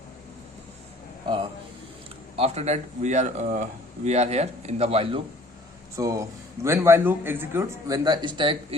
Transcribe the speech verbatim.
Uh, after that we are uh, we are here in the while loop. So when while loop executes, when the stack